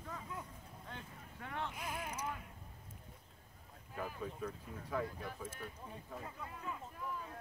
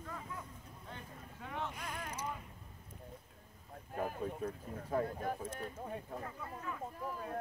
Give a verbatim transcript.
Gotta play thirteen tight. Gotta play thirteen tight.